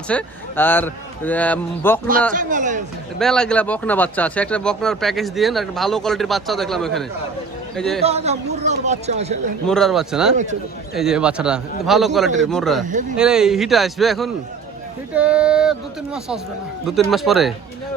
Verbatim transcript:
আছে আর বকনা মেলা গেলা বকনা বাচ্চা আছে, একটা বকনার প্যাকেজ দিয়ে একটা ভালো কোয়ালিটির বাচ্চা দেখলাম এখানে। এই যে মুর্রার বাচ্চা না, এই যে বাচ্চাটা ভালো কোয়ালিটির মুর্রা। এই হিটে আসবে এখন, হিটে দু তিন মাস আসবে না, দু তিন মাস পরে।